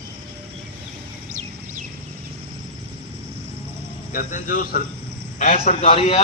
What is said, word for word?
कहते हैं जो सर, सरकारी है